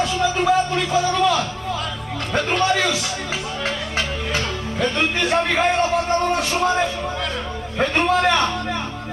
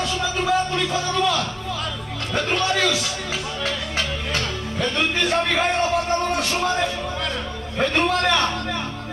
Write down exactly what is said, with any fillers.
Sumat-sumat tulipan rumah. Petru Marius. Petru Tisa Mikhail Apatalo Sumane. Petru Maria.